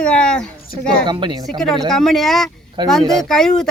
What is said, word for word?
சிக்கனோட கம்பெனியை வந்து கழிவு